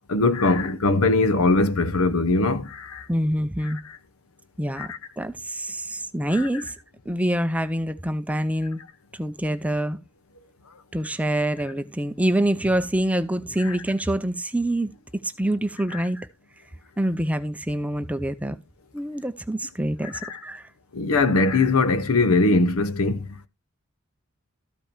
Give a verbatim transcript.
A good com- company is always preferable, you know. Mm-hmm. Yeah, that's nice. We are having a companion together to share everything. Even if you're seeing a good scene, we can show them, see, it's beautiful, right? And we'll be having same moment together. Mm, that sounds great as well. Yeah, that is what actually very interesting.